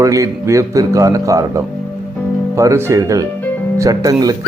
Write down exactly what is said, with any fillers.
அவர்களின் வியப்பிற்கான காரணம், பரிசேயர்கள் சட்டங்களுக்கு